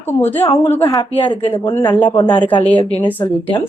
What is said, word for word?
பார்க்கும்போது அவங்களுக்கும் ஹாப்பியா இருக்கு, இந்த பொண்ணு நல்லா பொண்ணா இருக்காளே அப்படின்னு சொல்லிட்டு